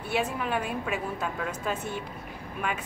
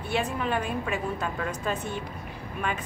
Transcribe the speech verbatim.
Y ya si no la ven, preguntan, pero está así max